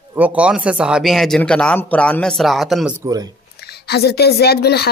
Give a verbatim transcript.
वो कौन से सहाबी हैं जिनका नाम कुरान में सराहतन मज़कूर है? हज़रत ज़ैद बिन